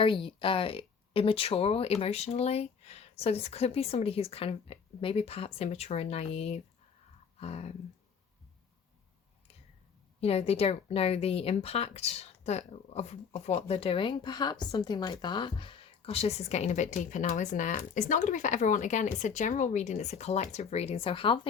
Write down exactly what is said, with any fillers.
very uh, immature emotionally. So this could be somebody who's kind of maybe perhaps immature and naive. Um, you know, they don't know the impact that of, of what they're doing, perhaps, something like that. Gosh, this is getting a bit deeper now, isn't it? It's not going to be for everyone. Again, it's a general reading. It's a collective reading. So how